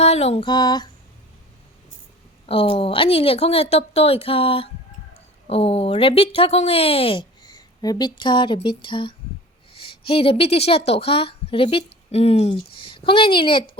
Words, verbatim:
ค่ะลงค่ะโอ้อันนี้เรียกเขาไงตบโต้ยค่ะโอ้ rabbit ค่ะเขาไง rabbit ค่ะ rabbit ค่ะเฮ้ย rabbit ที่เชียโตค่ะ rabbit อืมเขาไงนี่เรียก